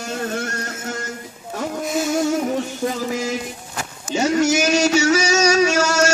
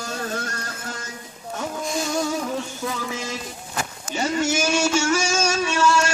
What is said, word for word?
الله الصمد لم يلد ولم يولد